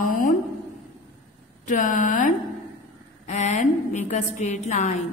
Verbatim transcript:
down, turn and make a straight line.